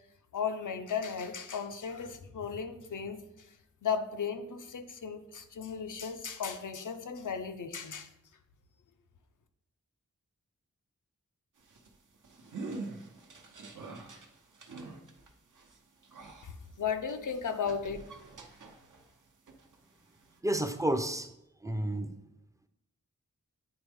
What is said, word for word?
on mental health. Constant scrolling trains the brain to seek sim- stimulations, compressions, and validation. What do you think about it? Yes, of course. Mm,